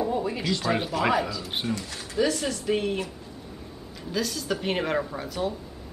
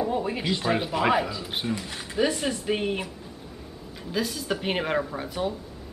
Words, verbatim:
Well, we could just take a bite. This is the this is the peanut butter pretzel.